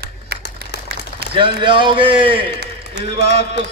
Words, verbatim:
जल जाओगे इस बात को